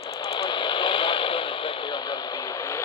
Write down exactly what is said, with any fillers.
(no speech)